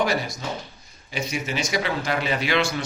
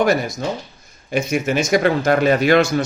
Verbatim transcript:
jóvenes, ¿no? Es decir, tenéis que preguntarle a Dios,